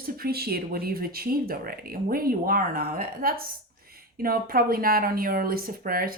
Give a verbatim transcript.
appreciate what you've achieved already and where you are now. That's, you know, probably not on your list of priorities